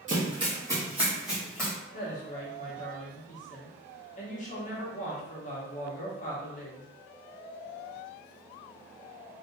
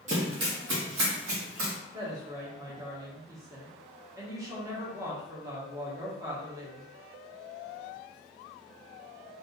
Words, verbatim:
That is right, my darling, he said, and you shall never want for love while your father lives.